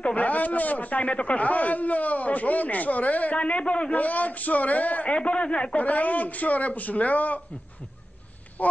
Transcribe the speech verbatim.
Το βλέπω να πατάει με το κασκόλ. Άλλος, όξο ρε. Σαν έμπορος να... Όξο ρε. Έμπορος να... Κοκαίνη. Όξο ρε που σου λέω.